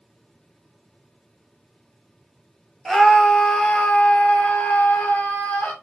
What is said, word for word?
(no speech)